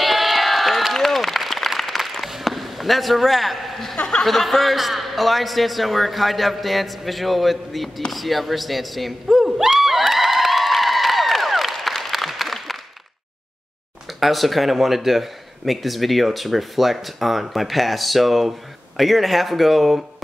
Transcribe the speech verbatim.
Thank you. And that's a wrap for the first Alliance Dance Network High Def Dance Visual with the D C Everest Dance Team. Woo! I also kind of wanted to make this video to reflect on my past. So a year and a half ago,